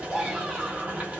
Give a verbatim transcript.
(no speech)